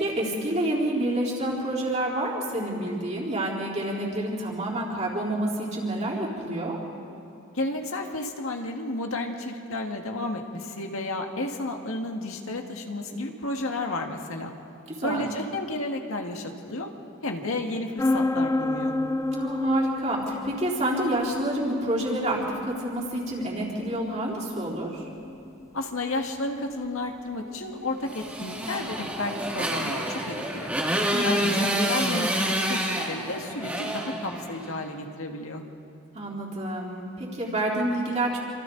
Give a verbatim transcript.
Eskiyle yeniyi birleştiren projeler var mı senin bildiğin? Yani geleneklerin tamamen kaybolmaması için neler yapılıyor? Geleneksel festivallerin modern içeriklerle devam etmesi veya el sanatlarının dijitale taşınması gibi projeler var mesela. Güzel. Böylece hem gelenekler yaşatılıyor hem de yeni fırsatlar doğuyor. A, harika. Peki sence yaşlıların bu projelere aktif katılması için en etkili yol hangisi olur? Aslında yaşlıların katılımını arttırmak için ortak etkinlikler ve rehberliğe vermek çok etkili. Ayrıca yerel yönetimle işbirliği de süreci daha kapsayıcı hale getirebiliyor. Anladım. Peki verdiğin bilgiler çok